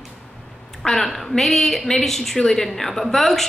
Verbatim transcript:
I don't know. Maybe maybe she truly didn't know. But Vogue